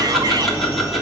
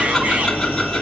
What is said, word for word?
(no speech)